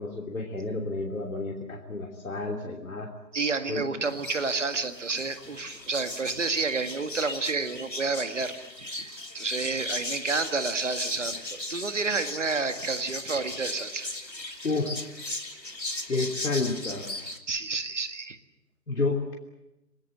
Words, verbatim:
otro tipo de género, por ejemplo, Bad Bunny en este caso con la salsa y más. Y a mí me gusta mucho la salsa, entonces, uf, o sea, por eso te decía que a mí me gusta la música que uno pueda bailar. Entonces, a mí me encanta la salsa, o sea, ¿tú no tienes alguna canción favorita de salsa? Uf, de salsa. Sí, sí, sí. Yo